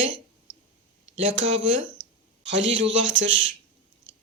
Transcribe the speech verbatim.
Lakabı Halilullah'tır.